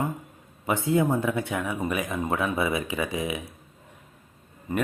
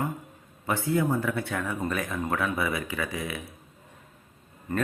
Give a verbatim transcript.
வசிய மந்திரங்கள் சேனல் உங்களை அன்புடன் வரவேற்கிறது.